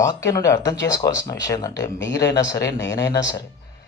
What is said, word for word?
వాక్యం నుండి అర్థం చేసుకోవాల్సిన విషయం ఏంటంటే మీరైనా సరే నేనైనా సరే